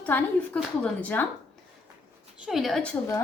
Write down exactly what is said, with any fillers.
Bir tane yufka kullanacağım. Şöyle açalım.